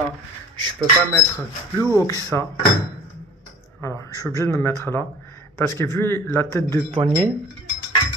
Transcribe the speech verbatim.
Je peux pas mettre plus haut que ça. Voilà, je suis obligé de me mettre là. Parce que vu la tête du poignet,